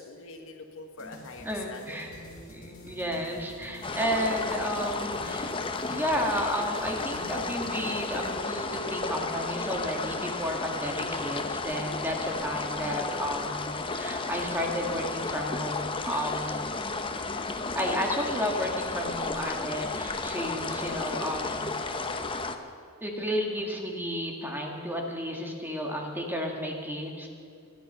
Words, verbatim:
really looking for a higher Uh, salary. yes. And um, yeah, um, I think I've been with um, two to three companies already before pandemic hit. Then that's the time that um, I started working from home. Um, I actually love working from home at it since, you know, um, it really gives me the time to at least still um take care of my kids